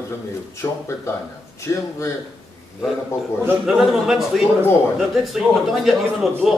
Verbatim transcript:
Розумію, в чому питання? Чим ви занепокоєні? На даний момент стоїть питання іменно до